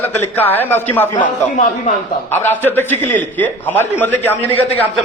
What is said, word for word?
लिखा है, मैं उसकी माफी मांगता हूँ माफी मांगता हूँ आप राष्ट्रीय अध्यक्ष के लिए लिखिए, हमारे लिए मतलब कि हम ये नहीं कहते कि हमसे